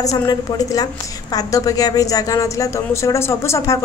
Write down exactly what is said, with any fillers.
सामने पड़ी पाद पकड़ जगह नाला तो मुझे सब सफा